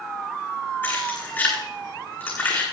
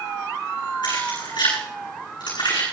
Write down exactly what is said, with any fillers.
(no speech)